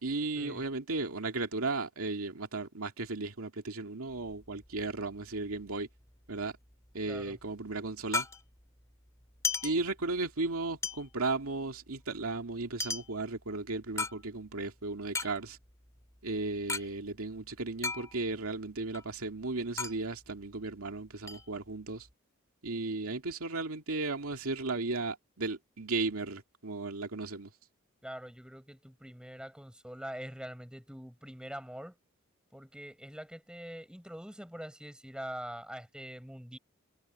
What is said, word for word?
Y Sí. obviamente una criatura eh, va a estar más que feliz con una PlayStation uno o cualquier, vamos a decir, Game Boy, ¿verdad? Eh, Claro. como primera consola. Y recuerdo que fuimos, compramos, instalamos y empezamos a jugar. Recuerdo que el primer juego que compré fue uno de Cars. Eh, le tengo mucho cariño porque realmente me la pasé muy bien esos días. También con mi hermano empezamos a jugar juntos. Y ahí empezó realmente, vamos a decir, la vida del gamer, como la conocemos. Claro, yo creo que tu primera consola es realmente tu primer amor, porque es la que te introduce, por así decir, a, a este mundillo